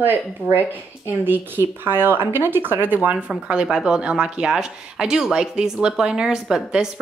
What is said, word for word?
Put Brick in the keep pile. I'm gonna declutter the one from Carli Bybel and Il Makiage. I do like these lip liners, but this